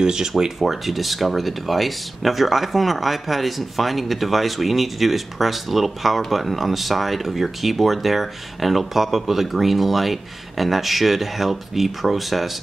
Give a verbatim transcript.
do is just wait for it to discover the device. Now if your iPhone or iPad isn't finding the device, what you need to do is press the little power button on the side of your keyboard there, and it'll pop up with a green light, and that should help the process